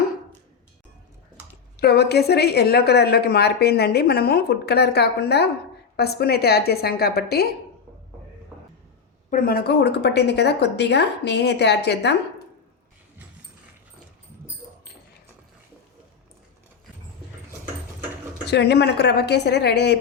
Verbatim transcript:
రవ్వ కేసరి ఎల్లో కలర్లోకి మారిపోయిందండి. మనము ఫుడ్ కలర్ కాకుండా పసుపుని అయితే యాడ్ చేసాం కాబట్టి. ఇప్పుడు మనకు ఉడుకు పట్టింది కదా, కొద్దిగా నెయ్యి అయితే యాడ్ చేద్దాం. చూడండి మనకు రవ్వ కేసరి రెడీ అయిపోయింది.